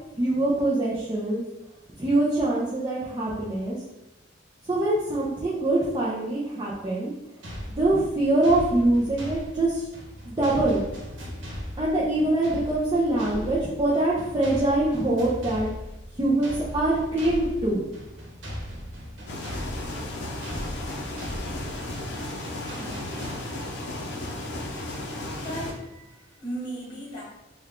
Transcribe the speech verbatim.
fewer possessions, fewer chances at happiness. So when something good finally happened, the fear of losing it just doubled. And the evil eye becomes a language for that fragile hope that humans are cling to. But maybe that